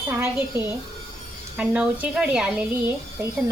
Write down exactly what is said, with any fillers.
सहा घेते आणि नऊची घडी आलेली आहे तर इथं